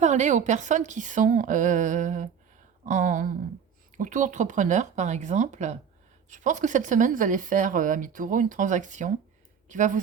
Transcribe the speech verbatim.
parler aux personnes qui sont euh, en auto-entrepreneurs, par exemple. Je pense que cette semaine, vous allez faire, euh, amis taureaux, une transaction qui va vous